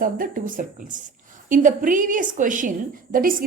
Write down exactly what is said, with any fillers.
of the two circles. In the previous question, that is